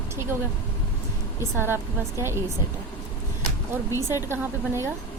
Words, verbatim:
ठीक हो गया। ये सारा आपके पास क्या है, ए सेट है। और बी सेट कहाँ पे बनेगा,